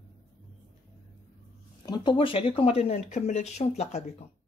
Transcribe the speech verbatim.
ما نطولش عليكم، غادي نكمل هذا الشيء ونتلاقى بكم.